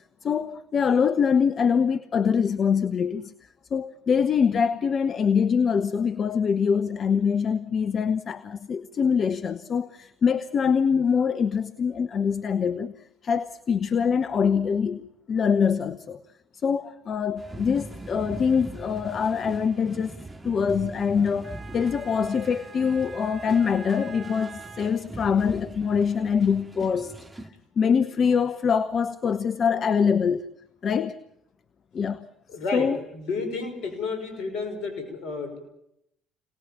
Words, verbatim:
So they allows learning along with other responsibilities. So there is a interactive and engaging also because videos, animation, quiz, and sa- uh, si- simulations. So makes learning more interesting and understandable. Helps visual and audio learners also. So uh, these uh, things uh, are advantages to us, and uh, there is a cost effective uh, can matter because saves travel, accommodation, and book cost. Many free of low cost courses are available, right? Yeah. So Right. Do you think technology threatens the tech, uh,